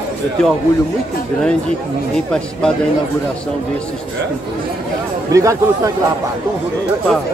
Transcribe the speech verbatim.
Eu tenho um orgulho muito grande em participar da inauguração desses. Obrigado pelo tanque lá, rapaz.